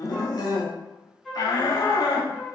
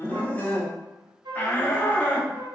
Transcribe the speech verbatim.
(no speech)